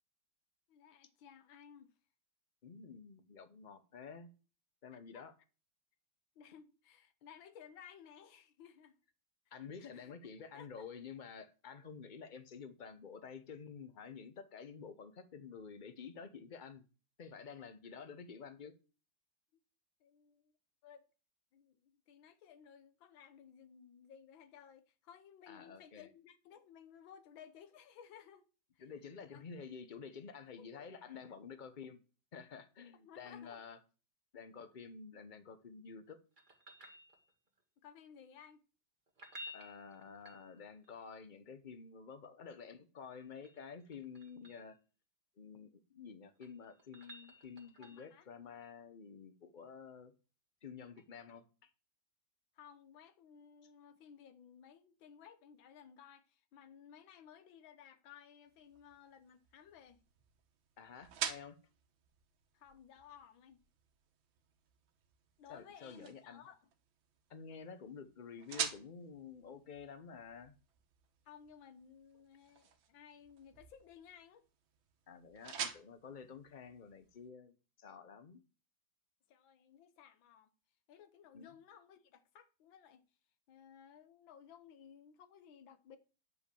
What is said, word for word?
Dạ chào anh. Ừm, giọng ngọt thế. Tên là gì đó? đang đang nói chuyện với anh nè. Anh biết là đang nói chuyện với anh rồi, nhưng mà anh không nghĩ là em sẽ dùng toàn bộ tay chân, hả, những tất cả những bộ phận khác trên người để chỉ nói chuyện với anh. Thế phải đang làm gì đó để nói chuyện với anh chứ? Ừ, thì nói chuyện rồi con làm được gì, gì nữa hả trời, thôi mình À, phải ok. chính đây đấy, mình vô chủ đề chính. Chủ đề chính là chủ đề gì? Chủ đề chính anh thì chỉ thấy là anh đang bận đi coi phim. đang ờ, đang coi phim, đang đang coi phim YouTube. Có phim gì anh? Ờ, đang coi những cái phim vớ vẩn. Ở đợt này em có coi mấy cái phim ờ, ừm, gì nhỉ, phim ờ, phim phim phim Con web á? drama gì của siêu nhân Việt Nam không? Không, web ừm, phim Việt mấy trên web anh chả dần coi, mà mấy nay mới đi ra rạp coi phim ờ, Lật Mặt Tám về. À hả, hay không? Không, dở ỏm anh, đối sao với sao em dở là nhà anh? dở. Anh nghe nó cũng được review cũng ok lắm mà. Không, nhưng mà ừm, ai người ta seeding á anh. À vậy á, anh tưởng là có Lê Tuấn Khang rồi này kia, sợ lắm. Trời ơi, em thấy xàm à. Đấy là cái nội Ừ. dung nó không có gì đặc sắc, với lại ờ, nội dung thì không có gì đặc biệt.